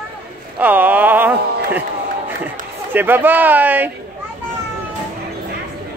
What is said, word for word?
Aww. Say bye-bye.